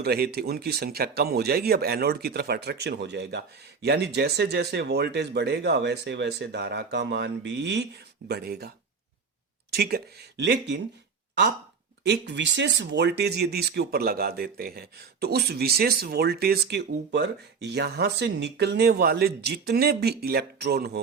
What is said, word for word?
रहे थे उनकी संख्या कम हो जाएगी, अब एनोड की तरफ अट्रैक्शन हो जाएगा। यानी जैसे जैसे वोल्टेज बढ़ेगा वैसे वैसे धारा का मान भी बढ़ेगा। ठीक है, लेकिन आप एक विशेष वोल्टेज यदि इसके ऊपर लगा देते हैं तो उस विशेष वोल्टेज के ऊपर यहां से निकलने वाले जितने भी इलेक्ट्रॉन हो